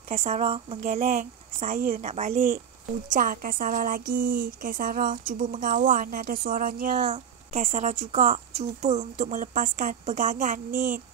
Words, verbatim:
Kaisarah menggeleng. Saya nak balik. Ujar Kaisarah lagi. Kaisarah cuba mengawal nada suaranya. Kaisarah juga cuba untuk melepaskan pegangan Nin.